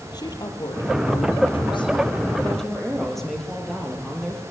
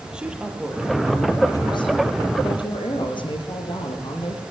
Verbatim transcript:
Shoot upward, so that your arrows may fall down on their